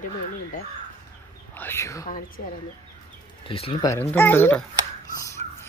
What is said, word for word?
പരന്തുണ്ട് കേട്ടോ.